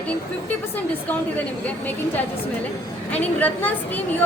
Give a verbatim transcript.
Fifty percent discount ಇದೆ ನಿಮಗೆ making charges ಮೇಲೆ. And in Ratna scheme you